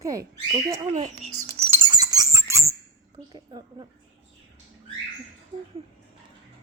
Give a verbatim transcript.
Okay, go get on it. Go get on it.